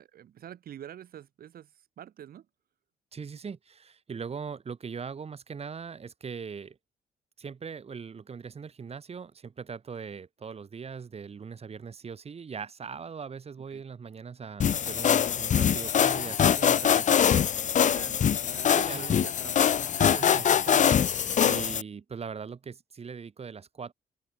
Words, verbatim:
empezar a equilibrar esas esas partes, ¿no? Sí, sí, sí. Y luego lo que yo hago más que nada es que siempre el lo que vendría siendo el gimnasio, siempre trato de todos los días, de lunes a viernes sí o sí, ya sábado a veces voy Okey. en las mañanas a hacer un un ratito cardio y así, y de repente Ya, ya lo hiciste a propósito. Y, pues, la verdad lo que s sí le dedico de las cuat